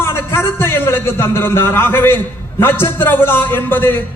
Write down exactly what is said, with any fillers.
கருத்தை எங்களுக்கு தந்திருந்தார். ஆகவே நட்சத்திர விழா என்பது